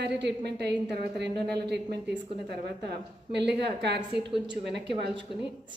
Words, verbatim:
ఒకసారి ట్రీట్మెంట్ అయిన తర్వాత రెండో నెల ట్రీట్మెంట్ తీసుకున్న తర్వాత మెల్లిగా కార్ సీట్ కొంచెం వెనక్కి వాల్చుకుని